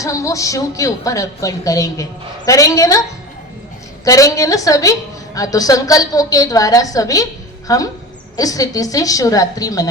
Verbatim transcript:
हम वो शिव के ऊपर अर्पण करेंगे। करेंगे ना, करेंगे ना सभी। हाँ, तो संकल्पों के द्वारा सभी हम इस रीति से शिवरात्रि मनाएंगे।